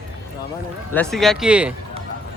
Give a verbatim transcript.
लस्सी क्या की